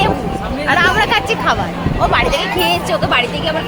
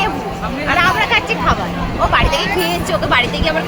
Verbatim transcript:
আর আমরা খাচ্ছি খাবার। ও বাড়ি থেকে খেয়েছে, ওকে বাড়িতে গিয়ে আবার